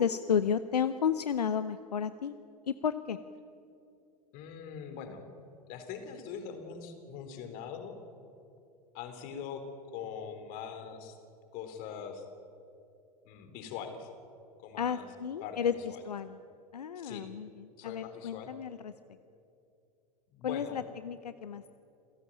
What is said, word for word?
de estudio te han funcionado mejor a ti y por qué? Mm, bueno, las técnicas de estudio que me han funcionado han sido con más cosas, mm, visuales, con Ah, más ¿sí? partes Eres visuales. visual. Ah, muy Sí, bien. A soy más ver, visual. cuéntame al respecto. ¿Cuál es la Bueno, técnica que más?